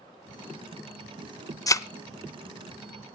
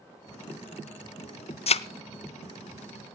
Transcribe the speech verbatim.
(no speech)